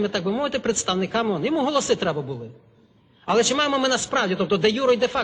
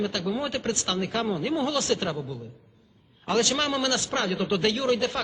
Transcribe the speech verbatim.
так би мовити, представниками. Їм голоси треба були. Але чи маємо ми насправді, тобто де юре і де факто,